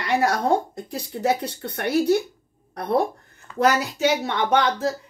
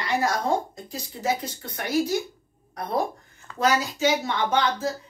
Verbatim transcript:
معانا اهو الكشك ده كشك صعيدي اهو، وهنحتاج مع بعض